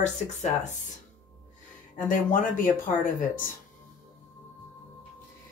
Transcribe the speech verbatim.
our success, and they want to be a part of it.